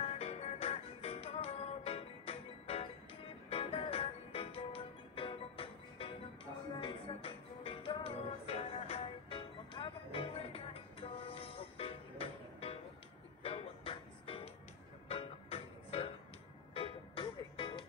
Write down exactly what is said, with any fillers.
(no speech)